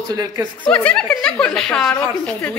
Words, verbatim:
ولا الكسكسو ولا داكشي. ولا كناكل الحار ولكن